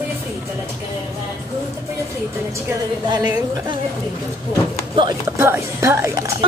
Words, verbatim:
Poi, poi, poi.